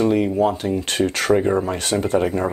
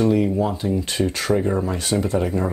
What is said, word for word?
wanting to trigger my sympathetic nervous